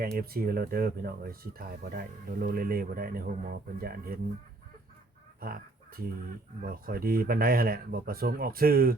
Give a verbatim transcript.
แกง เอฟ ซี ไปแล้วเด้อพี่น้องเอ้ยสิถ่ายบ่ได้โลโลเล่ๆบ่ได้ในห้องหมอเพิ่นย่านเห็นภาพที่บ่ค่อยดีปานใดหั่นแหละบ่ประสงค์ออกสื่อ